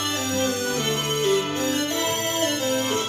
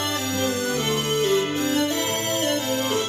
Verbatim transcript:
(no speech)